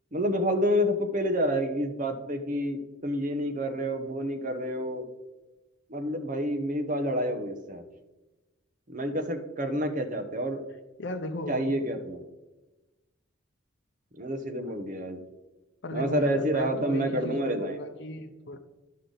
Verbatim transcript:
मतलब फालतू में सबको पहले जा रहा है इस बात पे कि तुम ये नहीं कर रहे हो, वो नहीं कर रहे हो। मतलब भाई मेरी तो आज लड़ाई हो गई इससे आज। मैंने कहा सर करना क्या चाहते हो और यार देखो, चाहिए क्या तुम्हें। मैं तो सीधे बोल दिया आज। पर हाँ देखो सर, ऐसे ही मैं रहा तो मैं वही कर चीज दूंगा रिजाइन। बोलूंगा कि थोड़ा